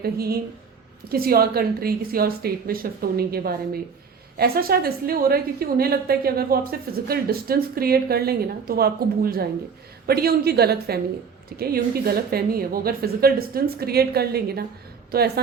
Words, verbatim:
कहीं किसी और कंट्री किसी और स्टेट में शिफ्ट होने के बारे में। ऐसा शायद इसलिए हो रहा है क्योंकि उन्हें लगता है कि अगर वो आपसे फिजिकल डिस्टेंस क्रिएट कर लेंगे ना तो वो आपको भूल जाएंगे, बट ये उनकी गलत फहमी है, ठीक है, ये उनकी गलत फहमी है। वो अगर फिजिकल डिस्टेंस क्रिएट कर लेंगे ना तो ऐसा